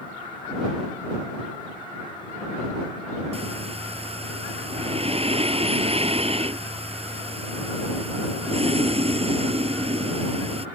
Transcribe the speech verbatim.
(no speech)